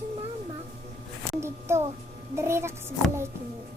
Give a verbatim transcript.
Mama. Dito, dari ra ka sa balay ko.